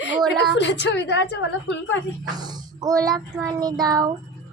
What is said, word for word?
গোলাপ ফুলের ছবি দেওয়া আছে, বলো ফুল পানি। গোলাপ পানি দাও।